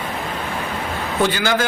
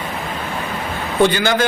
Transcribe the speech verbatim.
ਉਹ ਜਿਨ੍ਹਾਂ ਦੇ